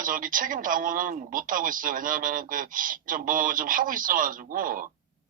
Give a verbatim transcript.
저기 책임 당원은 못 하고 있어요. 왜냐하면 그 좀 뭐 좀 하고 있어가지고